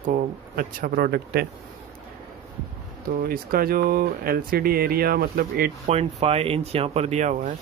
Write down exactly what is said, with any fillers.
को अच्छा प्रोडक्ट है। तो इसका जो एलसीडी एरिया मतलब आठ पॉइंट पाँच इंच यहाँ पर दिया हुआ है।